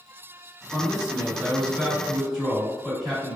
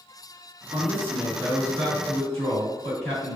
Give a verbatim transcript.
On this note, I was about to withdraw, but Captain